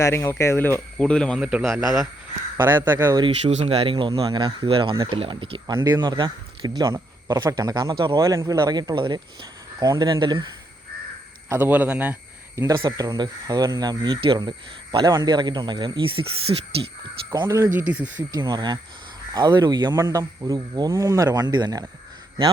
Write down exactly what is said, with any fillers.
കാര്യങ്ങളൊക്കെ ഇതിൽ കൂടുതൽ വന്നിട്ടുള്ളത്. അല്ലാതെ പറയത്തക്ക ഒരു ഇഷ്യൂസും കാര്യങ്ങളും ഒന്നും അങ്ങനെ ഇതുവരെ വന്നിട്ടില്ല വണ്ടിക്ക്. വണ്ടി എന്ന് പറഞ്ഞാൽ കിഡിലാണ്, പെർഫെക്റ്റാണ്. കാരണം വെച്ചാൽ റോയൽ എൻഫീൽഡ് ഇറങ്ങിയിട്ടുള്ളതിൽ കോണ്ടിനെൻ്റലും അതുപോലെ തന്നെ ഇൻ്റർസെപ്റ്ററുണ്ട്, അതുപോലെ തന്നെ മീറ്റിയറുണ്ട്, പല വണ്ടി ഇറക്കിയിട്ടുണ്ടെങ്കിലും ഈ six fifty continental G T six fifty എന്ന് പറഞ്ഞാൽ അതൊരു യമണ്ടം ഒരു ഒന്നൊന്നര വണ്ടി തന്നെയാണ്. ഞാൻ